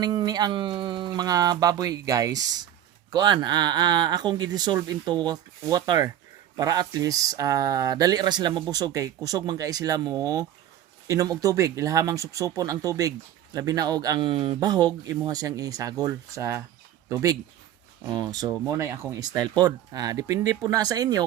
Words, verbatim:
ni ang mga baboy guys, kuan uh, uh, akong gi-dissolve into water para at least uh, dali ra sila mabusog kay kusog man kay sila mo inom og tubig, ilahamang supsupon ang tubig, labi na og ang bahog imuha siyang isagol sa tubig. Oh, so mo na akong style pod. Ah, depende po na sa inyo